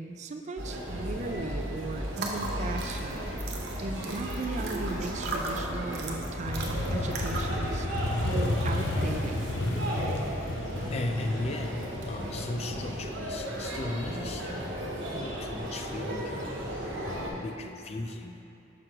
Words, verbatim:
Sometimes weary or old-fashioned and deeply on the next traditional time educations or outdated. And, and yet, um, some structures are still necessary. Too much freedom can uh, be confusing.